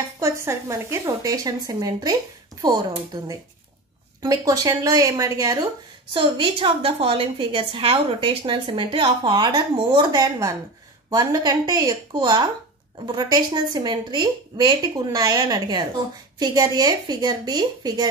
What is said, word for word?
ఎఫ్కి వచ్చేసరికి మనకి rotation symmetry four అవుతుంది. మీకు క్వశ్చన్లో ఏమడిగారు, so which of the following figures have rotational symmetry of order more than one, one కంటే ఎక్కువ రొటేషనల్ సిమెట్రీ వేటికి ఉన్నాయా అని అడిగారు. ఫిగర్ ఏ, ఫిగర్ బి, ఫిగర్